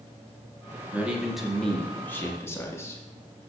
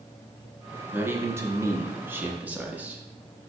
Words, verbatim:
Not even to me, she emphasized.